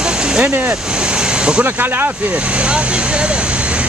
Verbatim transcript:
انت بقول لك على العافيه. يعطيك هلا.